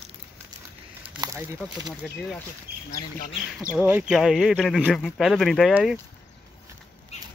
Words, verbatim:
भाई दीपक खुद मत कर आके नानी निकालो। ओ भाई क्या है ये, इतने दिन से पहले तो नहीं था यार ये।